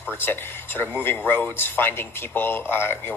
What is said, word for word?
experts at sort of moving roads, finding people, uh, you know,